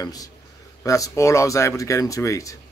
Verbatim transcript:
But that's all I was able to get him to eat.